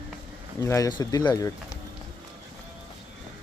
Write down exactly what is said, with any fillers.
Il aia sedilha yuk.